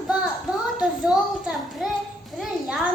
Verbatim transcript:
Багато золота, брилянтів.